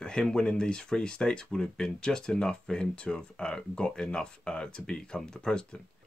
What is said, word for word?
him winning these three states would have been just enough for him to have uh, got enough uh, to become the president.